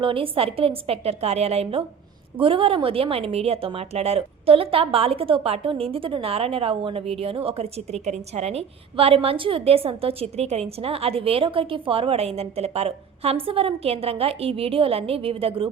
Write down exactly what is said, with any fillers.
లోని circle inspector కార్యాలయంలో గురువారం ఉదయం ఆయన మీడియాతో మాట్లాడారు. తొలుత బాలికతో పాటు నిందితుడు నారాయణరావు ఉన్న వీడియోను ఒకరు చిత్రీకరించారని, వారి మంచి ఉద్దేశంతో చిత్రీకరించినా అది వేరొకరికి ఫార్వర్డ్ అయిందని తెలిపారు. హంసవరం కేంద్రంగా ఈ వీడియోలన్నీ వివిధ గ్రూప్